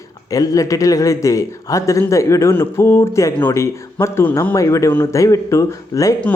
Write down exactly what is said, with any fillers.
ಎಲ್ಲ ಡೀಟೇಲ್ ಹೇಳಿದ್ದೇವೆ. ಆದ್ದರಿಂದ ಈ ವಿಡಿಯೋವನ್ನು ಪೂರ್ತಿಯಾಗಿ ನೋಡಿ ಮತ್ತು ನಮ್ಮ ಈ ವಿಡಿಯೋವನ್ನು ದಯವಿಟ್ಟು ಲೈಕ್